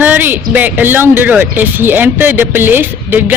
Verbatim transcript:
hurried back along the road. As he entered the place, the